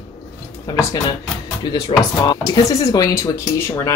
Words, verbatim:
So I'm just gonna do this real small. Because this is going into a quiche and we're not